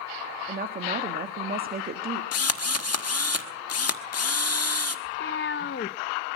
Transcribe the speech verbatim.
Enough or not enough, we must make it deep. Ew.